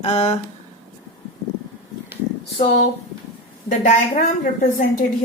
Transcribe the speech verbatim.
Uh, so the diagram represented here